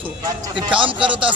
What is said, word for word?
ते काम करत